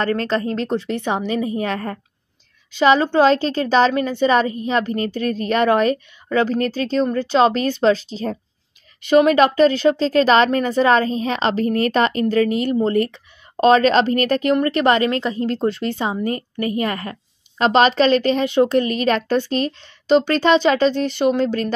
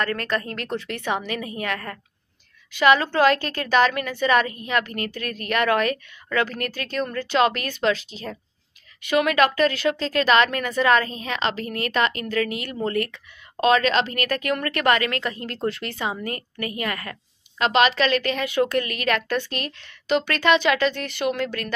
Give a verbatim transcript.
बारे में कहीं भी कुछ भी सामने नहीं आया है। शालुक रॉय के किरदार में नजर आ रही हैं अभिनेत्री रिया रॉय और अभिनेत्री की उम्र चौबीस वर्ष की है। शो में डॉक्टर ऋषभ के किरदार में नजर आ रहे हैं अभिनेता इंद्रनील मौलिक और अभिनेता की उम्र के बारे में कहीं भी कुछ भी सामने नहीं आया है। अब बात कर लेते हैं शो के लीड एक्टर्स की। तो पृथा चैटर्जी शो में वृंदा